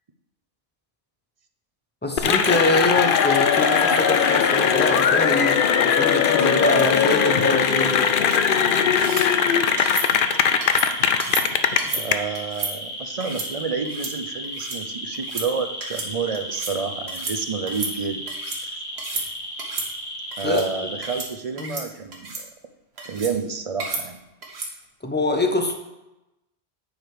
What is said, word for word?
بس انت ايه رايك في في الناس السكن في مصر مثلا مثالي في وجهة نظرك بقى شايف البلد ايه؟ آه، اصلا افلام العيد نزل فيلم اسمه سيكو سيكو دوت كان مرعب الصراحه، يعني اسم غريب جدا. لا. آه دخلت سينما كان كان جامد الصراحه يعني. طب هو ايه قصة؟